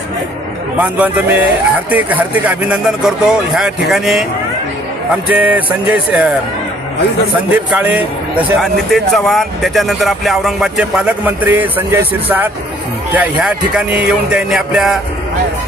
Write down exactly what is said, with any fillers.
बांधवांचं मी हार्दिक हार्दिक अभिनंदन करतो। ह्या ठिकाणी आमचे संजय संदीप काळे, तसे नितेश चव्हाण, त्याच्यानंतर आपले औरंगाबादचे पालकमंत्री संजय शिरसाट ह्या ठिकाणी येऊन त्यांनी आपल्या